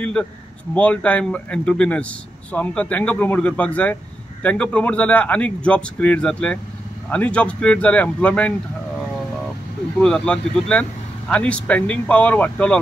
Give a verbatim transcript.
Small time entrepreneurs, so आमकां तांकां promote करपाक जाय. तांकां प्रमोट जाल्यार आनीक जॉब्स क्रिएट जातले, आनी जॉब्स क्रिएट जाल्यार एम्प्लॉयमेंट इम्प्रूव जातलो आनी तितूंतल्यान आनी स्पेंडींग पावर वाडटलो.